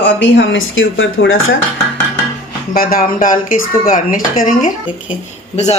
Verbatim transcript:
तो अभी हम इसके ऊपर थोड़ा सा बादाम डाल के इसको गार्निश करेंगे। देखिए बाजार